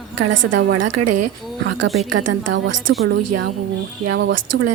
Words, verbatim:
ಕಳಸದ ಒಳಗಡೆ ಹಾಕಬೇಕಾದಂಥ ವಸ್ತುಗಳು ಯಾವುವು, ಯಾವ ವಸ್ತುಗಳ